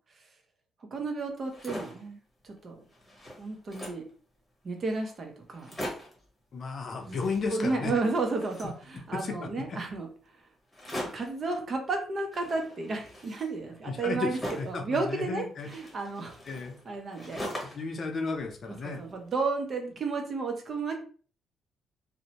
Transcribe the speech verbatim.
他の病棟っていうのはね、ちょっと本当に寝てらしたりとか、まあ病院ですからね。うん、そうそうそうそう。あのね、あの活動活発な方っていらっしゃるじゃないですか。当たり前ですけど、病気でね、あの、えー、あれなんで入院されてるわけですからね。そうそうそう、ドーンって気持ちも落ち込む